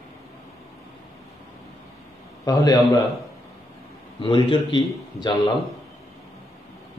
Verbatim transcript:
তাহলে আমরা মনিটর কি জানলাম,